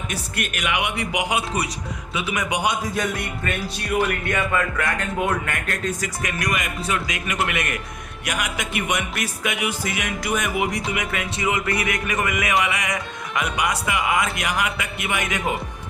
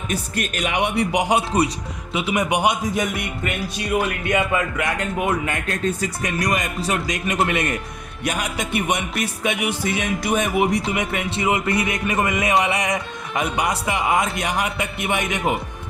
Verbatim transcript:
इसके अलावा भी बहुत कुछ। तो तुम्हें बहुत ही जल्दी क्रंचीरोल इंडिया पर dragon bolt nineteen eighty six के न्यू एपिसोड देखने को मिलेंगे। यहाँ तक कि वन पीस का जो सीजन टू है वो भी तुम्हें क्रंचीरोल पे ही देखने को मिलने वाला है। अल्बास्ता आर्क, यहाँ तक कि भाई देखो